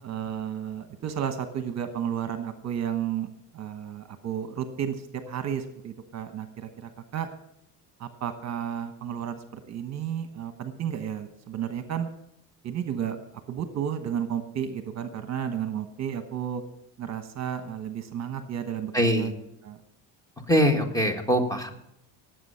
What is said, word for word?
Eee, itu salah satu juga pengeluaran aku yang, eee, aku rutin setiap hari seperti itu, Kak. Nah, kira-kira Kakak, apakah pengeluaran seperti ini, eee, penting nggak ya? Sebenarnya kan ini juga aku butuh dengan ngopi gitu kan, karena dengan ngopi aku ngerasa, eee, lebih semangat ya dalam bekerja gitu, Baik. Kak. Oke oke, aku paham.